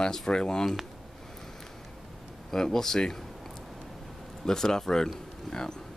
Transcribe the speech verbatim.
last very long, but we'll see. Lifted off road. Yeah.